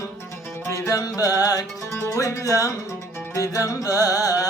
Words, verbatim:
بذنبك وبذنب بذنبك